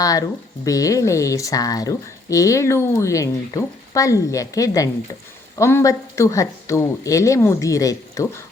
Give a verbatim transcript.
ಆರು ಬೇಳೆ ಸಾರು, ಏಳು ಎಂಟು ಪಲ್ಯಕ್ಕೆ ದಂಟು, ಒಂಬತ್ತು ಹತ್ತು ಎಲೆ ಮುದಿರೆತ್ತು,